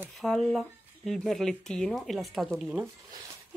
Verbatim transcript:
farfalla, il merlettino e la scatolina.